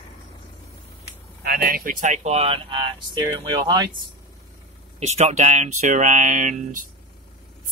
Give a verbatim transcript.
And then if we take one at steering wheel height, it's dropped down to around